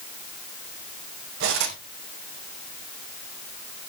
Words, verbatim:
(no speech)